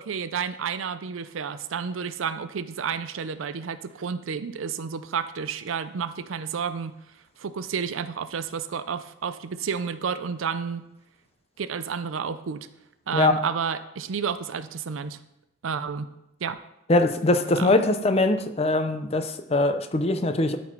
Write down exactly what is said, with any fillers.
okay, dein einer Bibelvers, dann würde ich sagen, okay, diese eine Stelle, weil die halt so grundlegend ist und so praktisch. Ja, mach dir keine Sorgen, fokussiere dich einfach auf das, was Gott, auf, auf die Beziehung mit Gott und dann geht alles andere auch gut. Ähm, ja. Aber ich liebe auch das Alte Testament. Ähm, ja. Ja, das, das, das Neue Testament, ähm, das äh, studiere ich natürlich